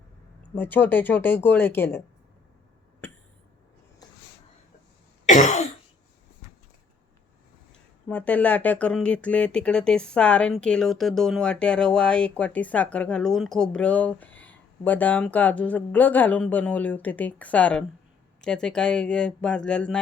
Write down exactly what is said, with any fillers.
मग छोटे छोटे गोळे केले. मग ते लाट्या करून घेतले. तिकडे ते सारण केलं होतं, दोन वाट्या रवा, एक वाटी साखर घालून, खोबरं, बदाम, काजू सगळं घालून बनवले होते ते सारण. त्याचे काय भाजलेलं नाही.